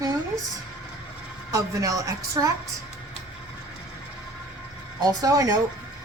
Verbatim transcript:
tablespoons of vanilla extract. Also, I know